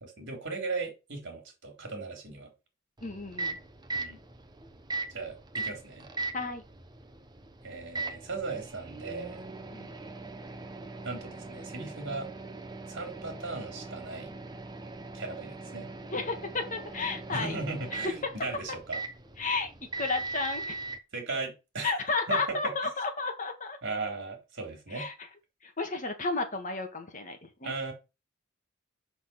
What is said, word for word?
そうですね。でもこれぐらいいいかも、ちょっと肩慣らしには。うんうんうん。じゃあ、いきますね。はい。えー、サザエさんで、なんとですね、セリフがさんパターンしかないキャラがいるんですね。はい。誰でしょうか。いくらちゃん。正解。ああ、そうですね。もしかしたらタマと迷うかもしれないですね。あ